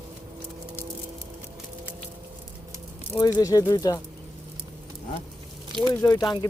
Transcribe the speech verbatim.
ওই যে সেই দুইটা, হ্যাঁ ওই যে ওই টাঙ্কি